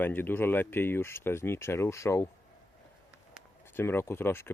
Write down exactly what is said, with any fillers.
Będzie dużo lepiej, już te znicze ruszą. W tym roku troszkę